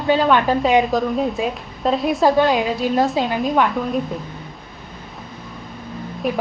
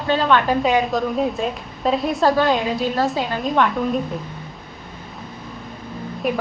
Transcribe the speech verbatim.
आपल्याला वाटण तयार करून घ्यायचे. तर हे सगळं आहे जे जिन्नस आहे ना मी वाटून घेते.